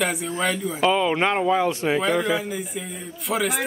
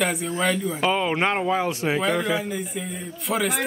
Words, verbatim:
That's a wild one. Oh, not a wild snake. Wild okay. one is a forest.